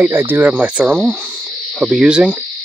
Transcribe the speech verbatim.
I do have my thermal I'll be using.